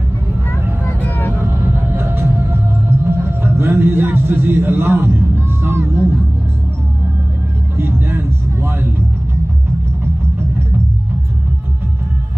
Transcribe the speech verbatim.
When his ecstasy allowed him some movement, he danced wildly.